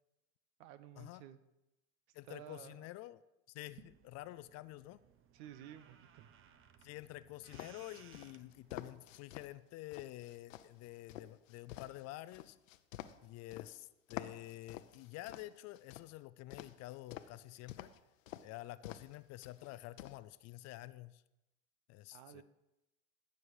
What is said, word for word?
Ay, no Ajá. manches. Entre Está. cocinero, sí, raro los cambios, ¿no? Sí, sí, un poquito. Sí, entre cocinero y, y también fui gerente de, de- de un par de bares. Y este, y ya de hecho, eso es a lo que me he dedicado casi siempre. Eh, a la cocina empecé a trabajar como a los quince años. Ah, Este,